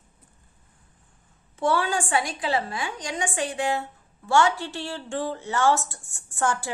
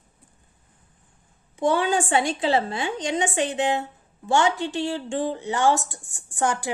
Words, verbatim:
போன சனிக்கிழமை என்ன செய்த? What did you do last Saturday?